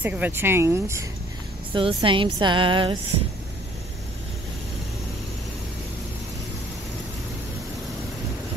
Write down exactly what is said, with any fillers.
Sick of a change. Still the same size.